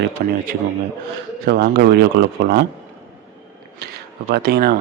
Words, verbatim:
பண்ணி வச்சுக்கோங்க. ஸோ வாங்க வீடியோக்குள்ளே போகலாம். இப்போ பார்த்தீங்கன்னா